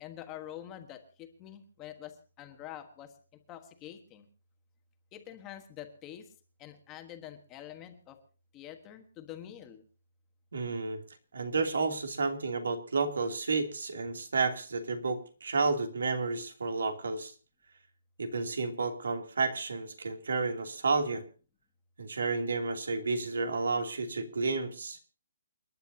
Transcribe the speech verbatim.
and the aroma that hit me when it was unwrapped was intoxicating. It enhanced the taste and added an element of theater to the meal. Mm, and there's also something about local sweets and snacks that evoke childhood memories for locals. Even simple confections can carry nostalgia, and sharing them as a visitor allows you to glimpse